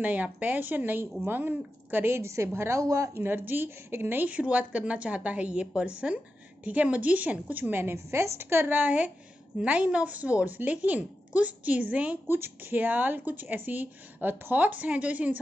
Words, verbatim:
नया पैशन, नई उमंग, करेज से भरा हुआ, एनर्जी, एक नई शुरुआत करना चाहता है ये पर्सन, ठीक है। मैजिशियन कुछ मैनिफेस्ट कर रहा है। नाइन ऑफ स्वॉर्ड्स, लेकिन कुछ चीज़ें, कुछ ख्याल, कुछ ऐसी थॉट्स हैं जो इस इंसान